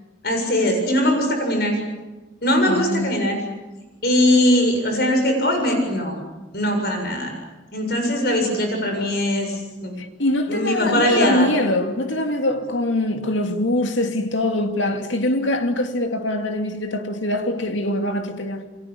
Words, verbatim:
Así es, y no me gusta caminar, no me gusta caminar. Y, o sea, no es que hoy me, no, no para nada. Entonces la bicicleta para mí es ¿Y no te mi da, mejor no te da aliada. miedo? ¿No te da miedo con, con los buses y todo? En plan, es que yo nunca, nunca he sido capaz de andar en bicicleta por ciudad porque digo, me van a atropellar.